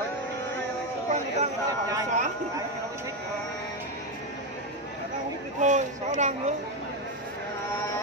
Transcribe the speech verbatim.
Thôi, sao đang nữa.